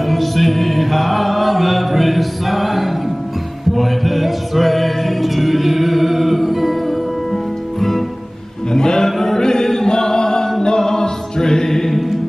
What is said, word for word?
See how every sign pointed straight to you, and every long lost dream